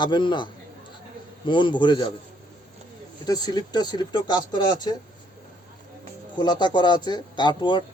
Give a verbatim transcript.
খাবেন না মন ভরে যাবে। এটা স্লিপটা স্লিপটাও কাজ করা আছে, খোলাতা করা আছে, কাটওয়ার্ক